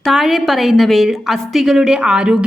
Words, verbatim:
താഴെ പറയുന്നവയിൽ അസ്ഥികളുടെ ആരോഗ്യ